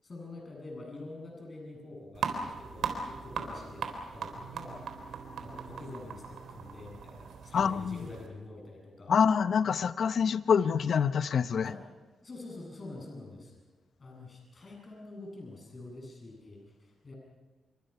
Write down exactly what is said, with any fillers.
その中で、まあ、いろんなトレーニング方法があるんですけど、足であったりとか、小刻みにステップ踏んでみたいな、さらにジグザグで動いたりとか。ああ、なんかサッカー選手っぽい動きだな、確かにそれ。そうそうそう、そうなんです、そうなんです。あの体幹の動きも必要ですし、で